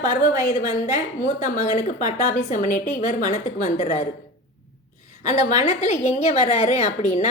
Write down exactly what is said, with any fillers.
பருவ வயது வந்த மூத்த மகனுக்கு பட்டாபிஷேகம் பண்ணிட்டு இவர் வனத்துக்கு வந்துடுறாரு. அந்த வனத்தில் எங்கே வர்றாரு அப்படின்னா